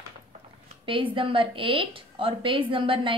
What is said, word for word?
page number eight और page number nine